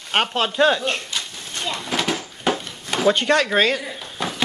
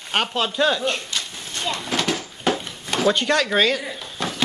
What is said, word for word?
iPod Touch. Yeah. What you got, Grant?